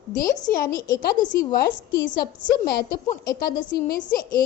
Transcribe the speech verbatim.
देवस्यानी एकादशी वर्ष की सबसे महत्वपूर्ण एकादशी में से एक